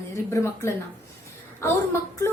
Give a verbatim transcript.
ಇಬ್ಬರು ಮಕ್ಕಳನ್ನ. ಅವ್ರ ಮಕ್ಕಳು